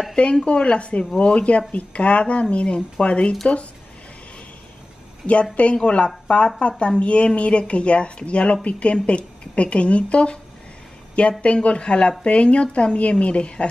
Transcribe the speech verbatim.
Tengo la cebolla picada, miren, cuadritos. Ya tengo la papa también, mire que ya, ya lo piqué en pe pequeñitos. Ya tengo el jalapeño también, mire,